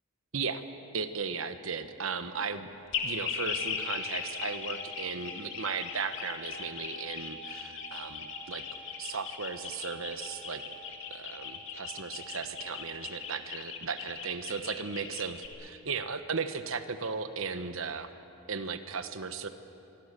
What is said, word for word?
Yeah, it, it yeah, it did. Um, I, you know, for some context, I work in like, my background is mainly in um, like software as a service, like um, customer success, account management, that kind of that kind of thing. So it's like a mix of, you know, a, a mix of technical and uh, and like customer service.